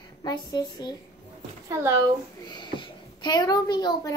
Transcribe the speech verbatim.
my sissy. Hello. Today we'll be opening